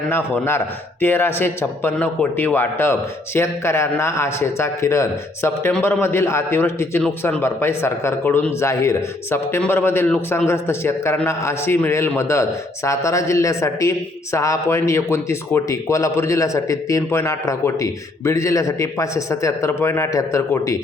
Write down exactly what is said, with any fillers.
होणार तेराशे छप्पन्न कोटी वाटप, शेतकऱ्यांना आशेचा किरण. सप्टेंबरमधील अतिवृष्टीची नुकसान भरपाई सरकारकडून जाहीर. सप्टेंबरमधील नुकसानग्रस्त शेतकऱ्यांना अशी मिळेल मदत. सातारा जिल्ह्यासाठी सहा पॉईंट एकोणतीस कोटी, कोल्हापूर जिल्ह्यासाठी तीन पॉईंट अठरा कोटी, बीड जिल्ह्यासाठी पाचशे सत्याहत्तर पॉईंट अठ्याहत्तर कोटी,